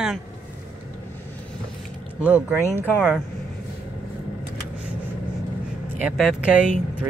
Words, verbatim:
Little green car. F F K three